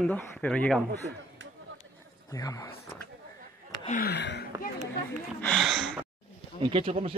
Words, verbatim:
Pero llegamos. Llegamos. ¿En qué hecho cómo se